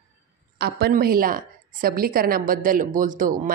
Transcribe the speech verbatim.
आपण महिला सबलीकरणाबद्दल बोलतो.